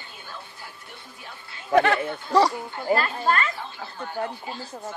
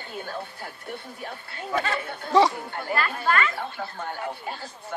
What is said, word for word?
Auftakt dürfen Sie auf keinen Fall verpassen. Das war's?